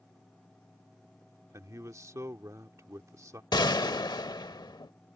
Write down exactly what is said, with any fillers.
And he was so rapt with the suckling